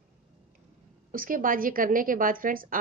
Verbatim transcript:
उसके बाद ये करने के बाद फ्रेंड्स